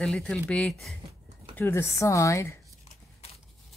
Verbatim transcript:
a little bit to the side